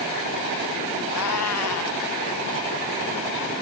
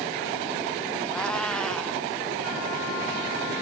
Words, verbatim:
(no speech)